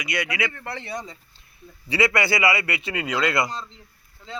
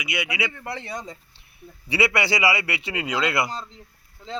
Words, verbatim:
ਜਿਹਨੇ ਜਿਹਨੇ ਪੈਸੇ ਲਾ ਲਏ ਵੇਚਣੀ ਨਹੀਂ ਉਹਨੇਗਾ